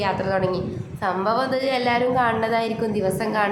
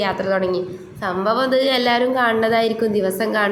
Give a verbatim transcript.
യാത്ര തുടങ്ങി. സംഭവം ഇത് എല്ലാവരും കാണുന്നതായിരിക്കും, ദിവസം കാണും.